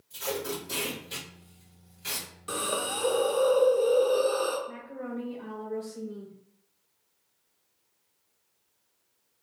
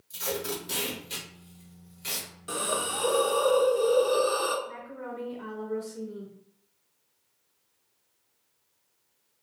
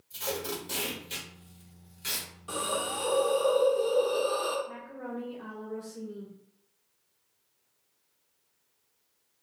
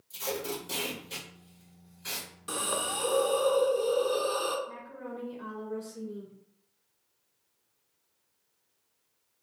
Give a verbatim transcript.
Macaroni alla Rossini.